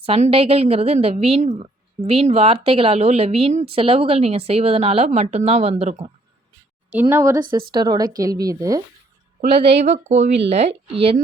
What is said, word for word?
சண்டைகள்ங்கிறது இந்த வீண் வீண் வார்த்தைகளாலோ இல்லை வீண் செலவுகள் நீங்கள் செய்வதனால மட்டும்தான் வந்திருக்கும். இன்னும் ஒரு சிஸ்டரோட கேள்வி இது. குலதெய்வ கோவிலில் எந்த